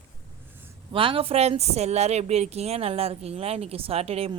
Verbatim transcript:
வாங்க ஃப்ரெண்ட்ஸ், எல்லோரும் எப்படி இருக்கீங்க? நல்லா இருக்கீங்களா? இன்றைக்கி சாட்டர்டே